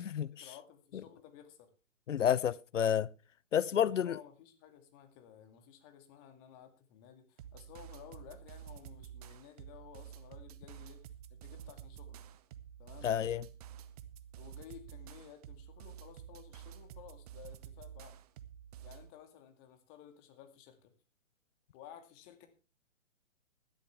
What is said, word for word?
في العواطف في الشغل ده بيخسر. للاسف آه، بس برضو. لا هو مفيش حاجة اسمها كده، يعني مفيش حاجة اسمها ان انا قعدت في النادي. اصل هو من الاول والاخر يعني هو مش من النادي ده، هو اصلا راجل جاي ايه، انت جبت عشان شغل. تمام. آه، ايه. هو جاي كان جاي يقدم شغله وخلاص، خلص الشغل وخلاص، ده اتفاق بعقد. يعني انت مثلا، انت نفترض انت شغال في شركة وقاعد في الشركة